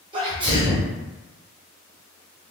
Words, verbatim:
(no speech)